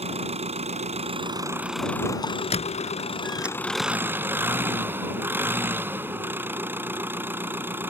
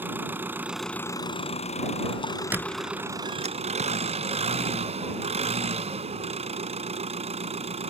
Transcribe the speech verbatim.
(no speech)